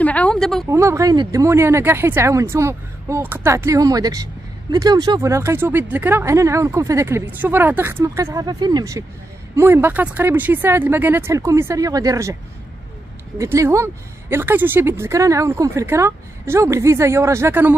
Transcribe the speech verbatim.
معاهم دابا هما بغاو يندموني انا كاع حيت عاونتهم وقطعت ليهم وداك الشيء. قلت لهم شوفوا الا لقيتو بيت الكرا انا نعاونكم في هذاك البيت. شوفوا راه ضغط ما بقيت عارفه فين نمشي. المهم باقا تقريبا شي ساعه لما كانت الكوميساريه غادي نرجع. قلت لهم الا لقيتو شي بيت الكرا نعاونكم في الكرا. جاوب الفيزا هي وراجلها كانوا